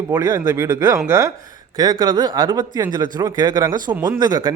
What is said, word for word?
போலியா இந்த வீடுக்கு அவங்க கேட்குறது அறுபத்தி அஞ்சு லட்ச ரூபா கேட்குறாங்க. ஸோ முந்துங்க.